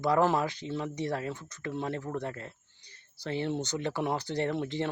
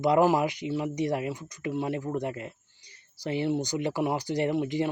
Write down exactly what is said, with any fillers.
বারো মাস ইমার দিয়ে থাকে ফুটফুটে মানে ফুটে থাকে। সো এই মুসল্লি কোনো আসতে যায় মসজিদ